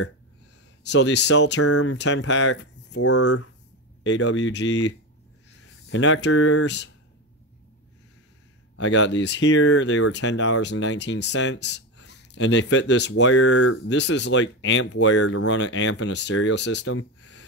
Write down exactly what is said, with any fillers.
So the cell term ten pack for A W G connectors, I got these here. They were ten dollars and nineteen cents. And they fit this wire. This is like amp wire to run an amp in a stereo system.